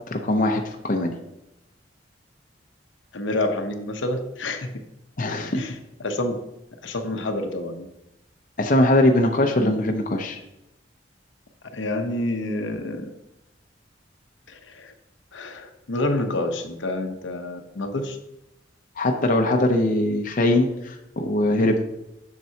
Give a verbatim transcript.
رقم واحد في القائمة دي. أمير عبد الحميد مثلا. عصام عصام الحضري طبعا. عصام الحضري بنقاش ولا من غير نقاش؟ يعني من غير نقاش. انت انت تناقش. حتى لو الحضري خاين وهرب.